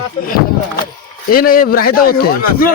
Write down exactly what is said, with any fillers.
এই না এই রাহিতা করতে